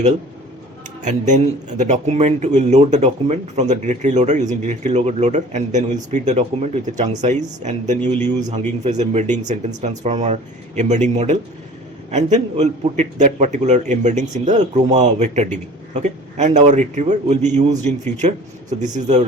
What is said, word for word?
and then the document will load the document from the directory loader using directory loader, and then we'll split the document with a chunk size, and then you will use Hugging Face embedding, sentence transformer embedding model, and then we'll put it that particular embeddings in the Chroma vector D B. Okay, and our retriever will be used in future. So this is the